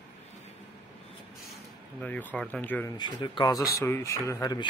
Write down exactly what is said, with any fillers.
Bu da yuxarıdan görünüşüdür. Qazı suyu işığı hər bir